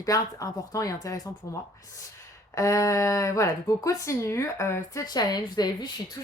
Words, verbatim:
hyper important et intéressant pour moi. Euh, voilà, donc on continue euh, ce challenge. Vous avez vu, je suis toujours